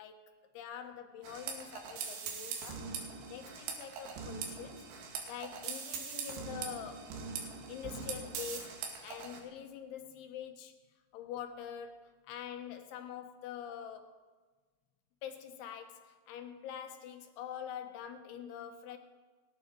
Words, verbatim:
like they are the behind the success that we have. Next is like a solution, like increasing in the industrial waste and releasing the sewage, uh, water, and some of the pesticides and plastics all are dumped in the fresh